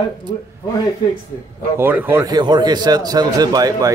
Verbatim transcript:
Jorge fixed it. Okay. Jorge, Jorge settled it by, by